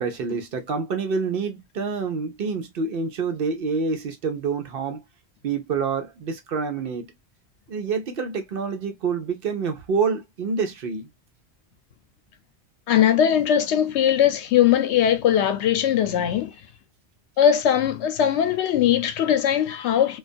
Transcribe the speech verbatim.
specialist. A company will need um, teams to ensure the A I system don't harm people or discriminate. The ethical technology could become a whole industry. Another interesting field is human A I collaboration design. Uh, some someone will need to design how